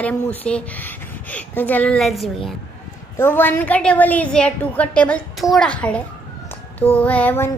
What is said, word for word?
मुंह से। तो चलो लेट्स बिगिन। तो वन का टेबल इजी है, टू का टेबल थोड़ा हार्ड है। तो है वन